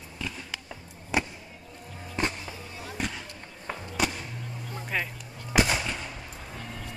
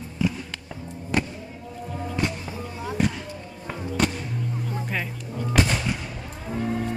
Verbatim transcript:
Okay.